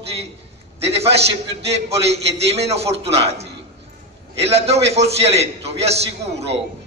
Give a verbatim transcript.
delle fasce più deboli e dei meno fortunati. E laddove fossi eletto, vi assicuro